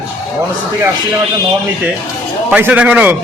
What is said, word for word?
বনশ্রী থেকে আসছিলাম একটা নর নিতে। পাইছে এখনো?